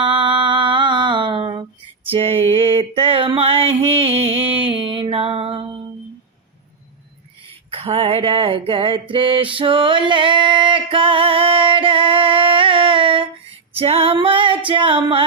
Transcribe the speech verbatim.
चैत महीना खरग त्रिशूल कर चम चम